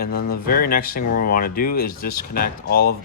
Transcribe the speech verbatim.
And then the very next thing we're going to want to do is disconnect all of